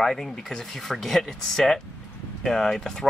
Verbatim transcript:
driving, because if you forget it's set, uh, the throttle